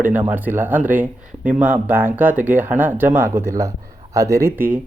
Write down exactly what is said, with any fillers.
ಮಾಡಿಸಿಲ್ಲ ಅಂದರೆ ನಿಮ್ಮ ಬ್ಯಾಂಕ್ ಖಾತೆಗೆ ಹಣ ಜಮಾ ಆಗೋದಿಲ್ಲ. ಅದೇ ರೀತಿ